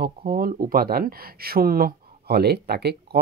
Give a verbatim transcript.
সকল উপাদান শূন্য হলে তাকে